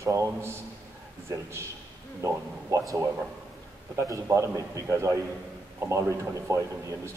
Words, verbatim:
Sounds zilch, none whatsoever. But that doesn't bother me because I, I'm already twenty-five in the industry.